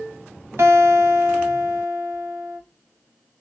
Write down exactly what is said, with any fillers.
(no speech)